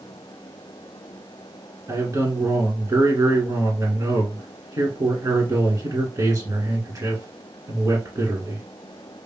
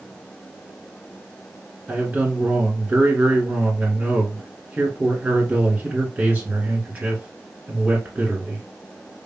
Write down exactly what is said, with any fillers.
I have done wrong, very, very wrong, I know. Here poor Arabella hid her face in her handkerchief, and wept bitterly.